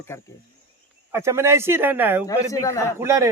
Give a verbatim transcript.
करके। अच्छा मैंने ऐसे ही रहना है, ऊपर भी खुला रहे।